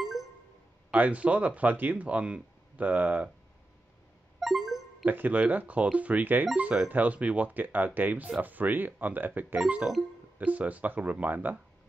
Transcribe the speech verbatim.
I installed a plugin on the Deculator called Free Games, so it tells me what ga uh, games are free on the Epic Game Store. It's, uh, it's like a reminder.